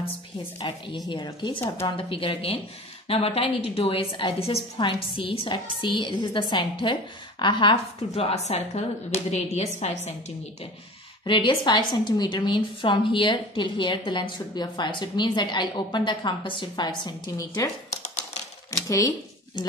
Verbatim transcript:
space at here. Okay, so I've drawn the figure again. Now what I need to do is, uh, this is point C. So at C, this is the center. I have to draw a circle with radius five centimeter. Radius five centimeter means from here till here the length should be of five. So it means that I'll open the compass till five centimeter. Okay,